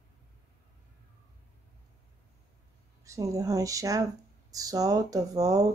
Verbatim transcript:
Chega a ranchar, solta, volta.